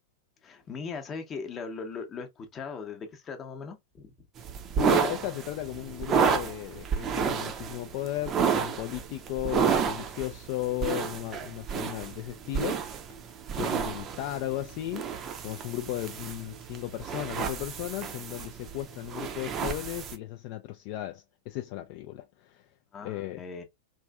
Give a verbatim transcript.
Mira, ¿sabes qué? Lo, lo, lo, lo he escuchado. ¿De qué se trata más o menos? Mira, esta se trata como un grupo de, de gente con muchísimo poder, político, religioso, una, una zona de ese estilo, militar, algo así. Como es un grupo de cinco personas, cuatro personas, en donde secuestran un grupo de jóvenes y les hacen atrocidades. Es eso la película. Ah, Eh, eh,